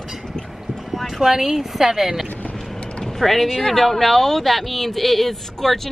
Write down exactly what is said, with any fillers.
twenty-seven. For any of you who don't know, that means it is scorching